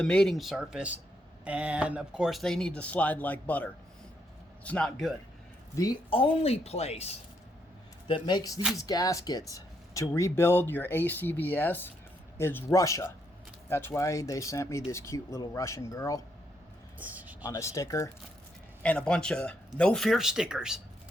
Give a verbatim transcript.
the mating surface, and of course they need to slide like butter. It's not good. The only place that makes these gaskets to rebuild your A C V S is Russia. That's why they sent me this cute little Russian girl on a sticker and a bunch of No Fear stickers.